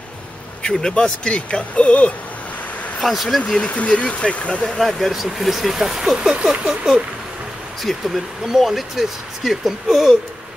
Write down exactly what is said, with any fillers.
Kunde bara skrika Åh! Fanns väl en del lite mer utvecklade raggare som kunde skrika Åh! Åh! Åh! Åh! Skrek de, men vanligtvis skrek de Åh!